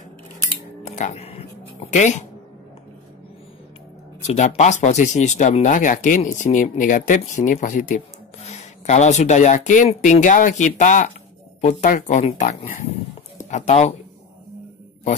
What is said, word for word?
tekan. Oke. Sudah pas, posisinya sudah benar, yakin. Di sini negatif, di sini positif. Kalau sudah yakin, tinggal kita putar kontaknya atau